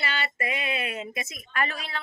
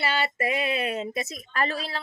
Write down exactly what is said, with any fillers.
natin. Kasi aluin lang